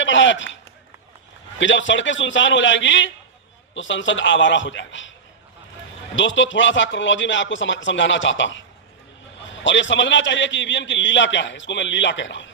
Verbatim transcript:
बढ़ाया था कि जब सड़कें सुनसान हो जाएंगी तो संसद आवारा हो जाएगा। दोस्तों, थोड़ा सा क्रोनोलॉजी में आपको समझाना चाहता हूं और ये समझना चाहिए कि ईवीएम की लीला क्या है। इसको मैं लीला कह रहा हूं।